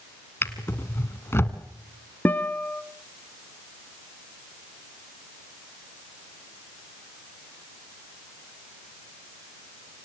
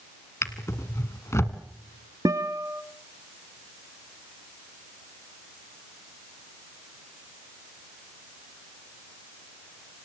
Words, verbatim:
(no speech)